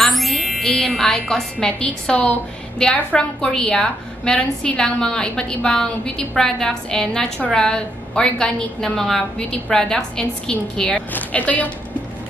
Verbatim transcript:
Ami A M I Cosmetics. So, they are from Korea. Meron silang mga iba't ibang beauty products and natural, organic na mga beauty products and skincare. Ito yung